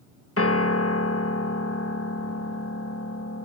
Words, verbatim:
(no speech)